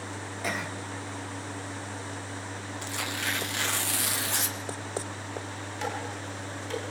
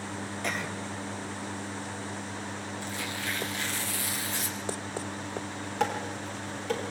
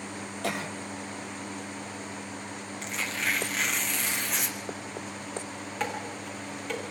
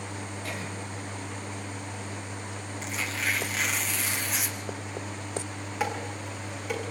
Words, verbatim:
(no speech)